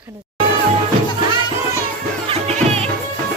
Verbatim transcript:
এখানে